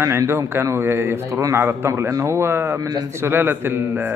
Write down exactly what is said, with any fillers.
عندهم كانوا يفطرون على التمر لأنه هو من سلالة